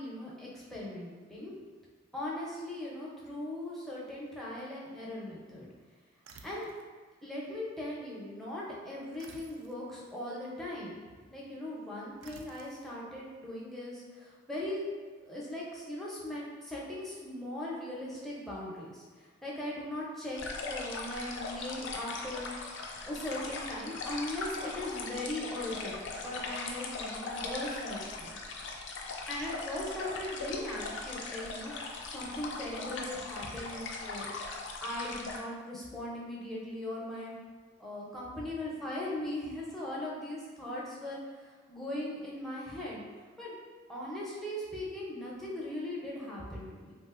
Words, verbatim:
you know, experimenting honestly, you know, through certain trial and error method. And let me tell you, not everything works all the time. Like, you know, one thing I started doing is very, is like, you know, sm- setting small realistic boundaries. Like, I do not check uh, my mail after a certain time unless it is very urgent or unless someone does nudge me. And at first I felt very anxious, like, you know, something terrible will happen if uh, I did not respond immediately, or my uh, company will fire me. So all of these thoughts were going in my head. But honestly speaking, nothing really did happen to me.